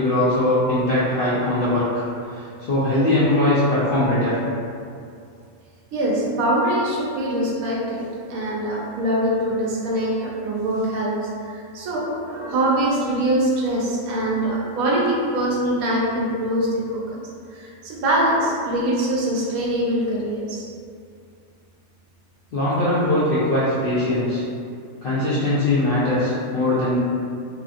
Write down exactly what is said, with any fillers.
will also impact high on the work. So healthy employees perform better. Yes, boundaries should be respected, and uh, learning to disconnect from work helps. So, hobbies reduce stress, and uh, quality personal time improves the focus. So, balance leads to sustainable careers. Long term growth requires patience. Consistency matters more than